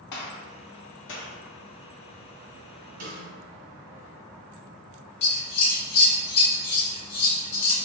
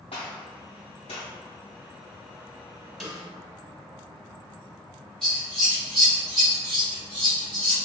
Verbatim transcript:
(no speech)